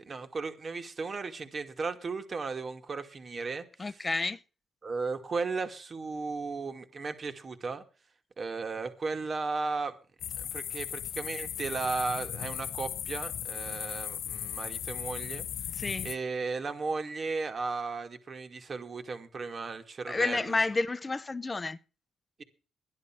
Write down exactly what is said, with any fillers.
No, quello- ne ho vista una recentemente, tra l'altro l'ultima la devo ancora finire. Ok. Eh, quella su che mi è piaciuta, eh, quella perché praticamente la... è una coppia, eh, marito e moglie, Sì. e la moglie ha dei problemi di salute, ha un problema al Eh, ne- Ma cervello. è dell'ultima stagione? Sì.